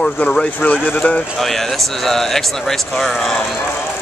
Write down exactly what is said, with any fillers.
Is going to race really good today? Oh yeah, this is an excellent race car. Um,